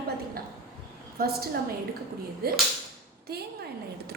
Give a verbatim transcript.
பார்த்திங்கன்னா ஃபஸ்ட்டு நம்ம எடுக்கக்கூடியது தேங்காய் எண்ணெய் எடுத்துருக்கோம்.